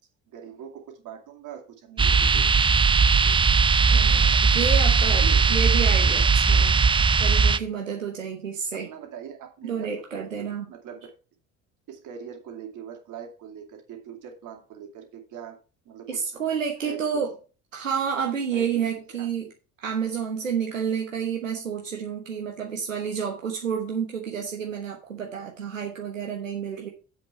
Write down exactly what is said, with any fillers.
गरीबों को कुछ बाँटूँगा, कुछ अमीरों को दूँगा। ये आपका ये भी आइडिया अच्छा है। गरीबों की मदद हो जाएगी इससे। अपना बताइए, आपने क्या डोनेट कर सोचा है? देना। मतलब इस करियर को लेके, वर्क लाइफ को लेकर के, फ्यूचर प्लान को लेकर के क्या मतलब कुछ इसको लेके है तो कुछ हाँ, अभी है यही कि है नहीं? कि हाँ, अमेज़न से निकलने का ही मैं सोच रही हूँ कि मतलब इस वाली जॉब को छोड़ दूँ, क्योंकि जैसे कि मैंने आपको बताया था हाइक वगैरह नहीं मिल रही।